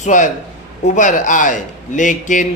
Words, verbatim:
स्वर उभर आए, लेकिन